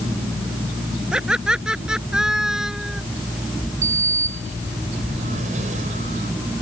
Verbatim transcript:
(no speech)